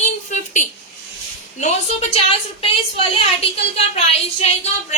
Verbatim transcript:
Nine fifty नौ सौ पचास रुपए इस वाले आर्टिकल का प्राइस जाएगा।